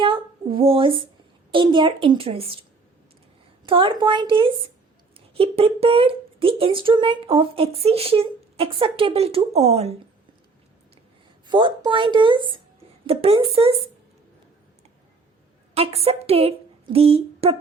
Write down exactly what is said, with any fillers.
was in their interest. Third point is, he prepared the instrument of accession acceptable to all. Fourth point is, the princess accepted the proposal